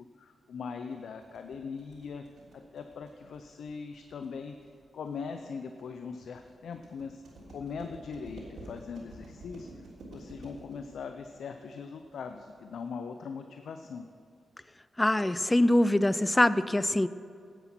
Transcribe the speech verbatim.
uma ida à academia, até para que vocês também comecem, depois de um certo tempo, comendo direito e fazendo exercício, vocês vão começar a ver certos resultados, o que dá uma outra motivação. Ai, sem dúvida, você sabe que assim,